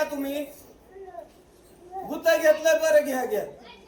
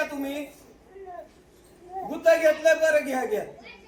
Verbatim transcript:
तुम्ही भूत घेतलं बरं घ्या घ्या